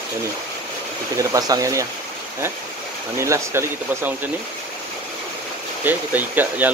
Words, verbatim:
Yang ni. Kita kena pasang yang ni lah. Eh? Ni last sekali kita pasang macam ni. Okey, kita ikat yang